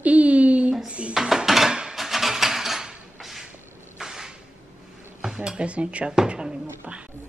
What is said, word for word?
eat. Let's eat. Kaya kasi chop-chopin mo pa.